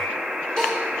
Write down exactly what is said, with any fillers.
(no speech)